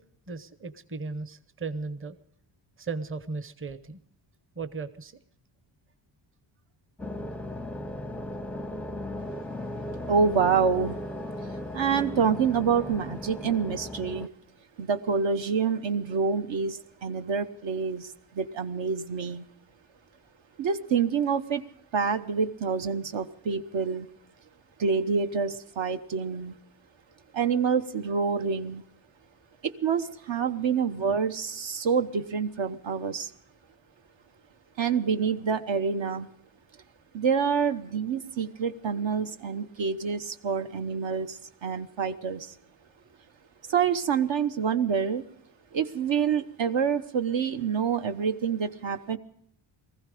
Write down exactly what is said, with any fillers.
This experience strengthened the sense of mystery, I think. What you have to say? Oh wow. And talking about magic and mystery, the Colosseum in Rome is another place that amazed me. Just thinking of it packed with thousands of people, gladiators fighting, animals roaring, it must have been a world so different from ours. And beneath the arena, there are these secret tunnels and cages for animals and fighters. So I sometimes wonder if we'll ever fully know everything that happened